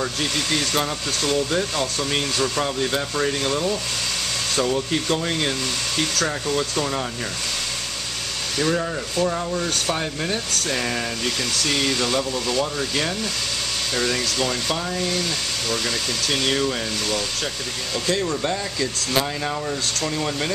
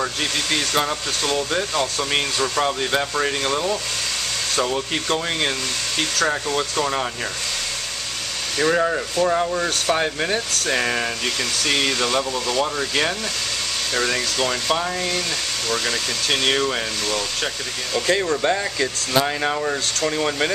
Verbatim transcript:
Our G P P has gone up just a little bit, also means we're probably evaporating a little. So we'll keep going and keep track of what's going on here. Here we are at four hours, five minutes, and you can see the level of the water again. Everything's going fine. We're going to continue and we'll check it again. Okay, we're back. It's nine hours, twenty-one minutes.